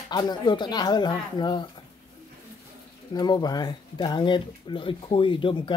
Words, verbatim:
ăn vô tận đã hơn là là một bài ta nghe lợi khui đùm